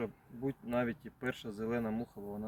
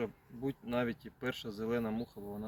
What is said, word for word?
Будь навіть і перша зелена муха, бо вона